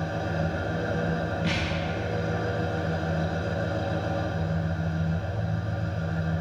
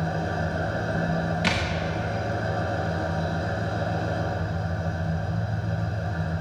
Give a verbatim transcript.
(no speech)